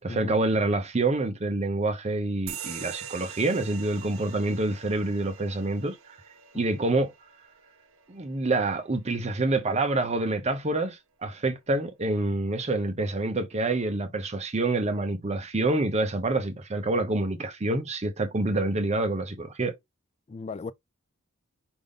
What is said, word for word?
que al fin y al cabo es la relación entre el lenguaje y, y la psicología, en el sentido del comportamiento del cerebro y de los pensamientos, y de cómo la utilización de palabras o de metáforas afectan en eso, en el pensamiento que hay, en la persuasión, en la manipulación y toda esa parte. Así que al fin y al cabo la comunicación sí está completamente ligada con la psicología. Vale, bueno.